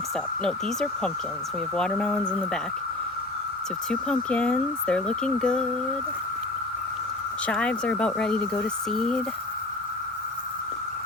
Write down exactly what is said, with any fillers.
Stop. No, these are pumpkins. We have watermelons in the back. So two pumpkins. They're looking good. Chives are about ready to go to seed.